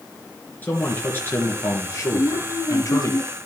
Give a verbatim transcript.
Someone touched him on the shoulder and turned.